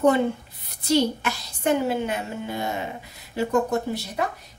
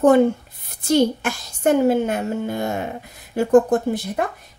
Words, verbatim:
كون فتي احسن من من الكوكوط مجهده.